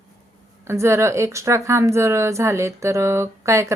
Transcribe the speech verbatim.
जर एक्स्ट्रा खांब जर झाले तर काय